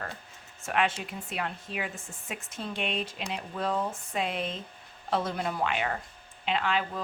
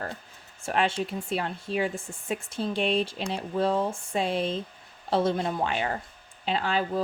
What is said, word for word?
So as you can see on here, this is sixteen gauge, and it will say aluminum wire. And I will